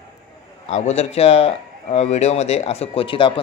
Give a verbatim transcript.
अगोदरच्या व्हिडिओमध्ये असं क्वचित आपण